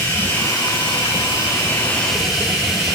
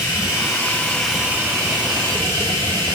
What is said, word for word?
(no speech)